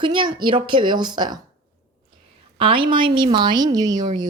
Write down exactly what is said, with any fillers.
그냥 이렇게 외웠어요. I, my, me, mine, you, your, you.